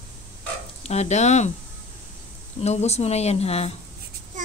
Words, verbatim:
Adam, nubos mo na yan ha.